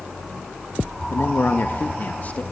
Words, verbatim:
Remember on your feet now, still.